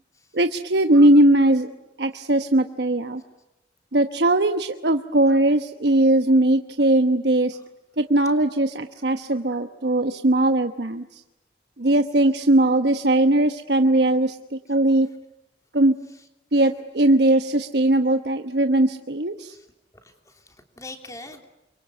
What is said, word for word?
which could minimize excess material. The challenge, of course, is making these technologies accessible to smaller brands. Do you think small designers can realistically compete in this sustainable tech driven space? They could.